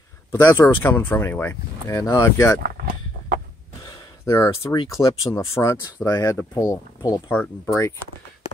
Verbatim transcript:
But that's where it was coming from anyway. And now I've got, there are three clips in the front that I had to pull pull apart and break.